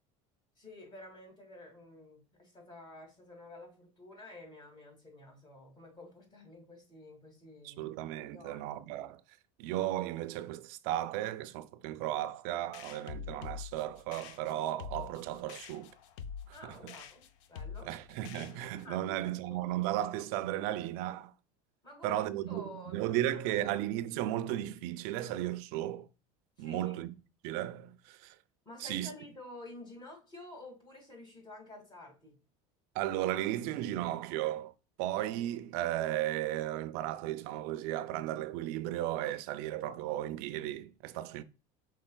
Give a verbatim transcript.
Sì, veramente ver- mm, è stata, è stata una bella fortuna e mi ha, mi ha insegnato come comportarmi in questi, in questi Assolutamente, no, giorni. beh. Io invece quest'estate, che sono stato in Croazia, ovviamente non è surf, però ho approcciato al SUP. Ah, wow, bello. Non è, diciamo, non dà la stessa adrenalina, Ma però guarda, devo, io devo dire che all'inizio è molto difficile salire su, molto sì? difficile. Ma sei Sì, sì. salito in ginocchio oppure sei riuscito anche a alzarti? Allora, all'inizio in ginocchio, poi eh, ho imparato, diciamo così, a prendere l'equilibrio e salire proprio in piedi e star su.